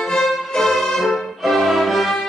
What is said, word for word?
(no speech)